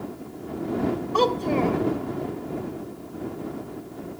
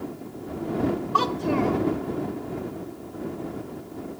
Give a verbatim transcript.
Action!